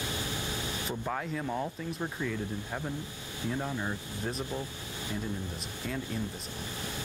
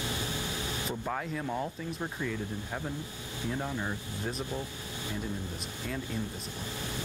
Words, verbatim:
For by him all things were created in heaven and on earth, visible and invisible, and invisible.